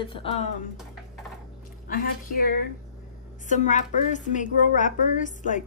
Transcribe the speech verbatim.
Um, I have here some wrappers, Migros wrappers, like